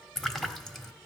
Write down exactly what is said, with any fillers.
(no speech)